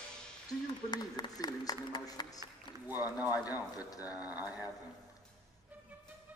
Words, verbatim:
Do you believe in feelings and emotions? Well, no, I don't, but uh, I have them.